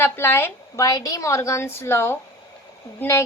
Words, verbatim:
Apply by De Morgan's law.